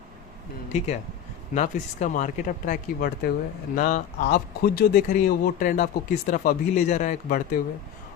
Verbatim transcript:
ठीक है, ना पीसीस का मार्केट आप ट्रैक की बढ़ते हुए, ना आप खुद जो देख रही हैं वो ट्रेंड आपको किस तरफ अभी ले जा रहा है बढ़ते हुए,